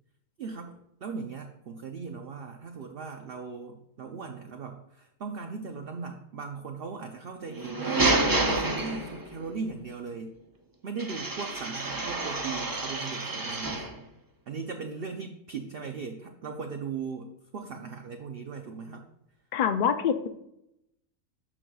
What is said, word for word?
นี่ครับแล้วอย่างเงี้ยผมเคยได้ยินมาว่าถ้าสมมติว่าเราเราอ้วนเนี่ยแล้วแบบต้องการที่จะลดน้ำหนักบางคนเขาอาจจะเข้าใจเองว่าแคลอรี่อย่างเดียวเลยไม่ได้ดูพวกสารอาหารพวกโปรตีนคาร์โบไฮเดรตอะไรแบบนี้อันนี้จะเป็นเรื่องที่ผิดใช่ไหมพี่เราควรจะดูพวกสารอาหารอะไรพวกนี้ด้วยถูกไหมครับถามว่าผิด